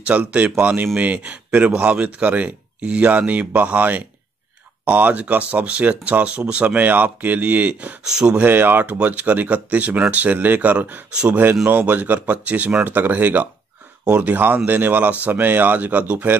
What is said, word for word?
चलते पानी में प्रभावित करें यानी बहाएं। आज का सबसे अच्छा शुभ समय आपके लिए सुबह आठ बजकर इकतीस मिनट से लेकर सुबह नौ बजकर पच्चीस मिनट तक रहेगा और ध्यान देने वाला समय आज का दोपहर